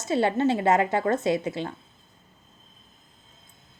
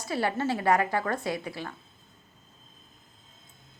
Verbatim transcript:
இல்லாட்டினா நீங்கள் டைரெக்டாக கூட சேர்த்துக்கலாம்.